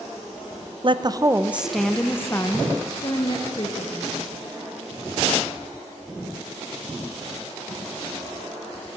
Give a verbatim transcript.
Let the whole stand in the sun for a minute preheating.